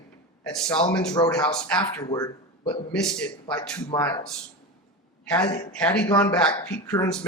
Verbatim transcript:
at Solomon's Roadhouse afterward, but missed it by two miles. Had, had he gone back, Pete Kearns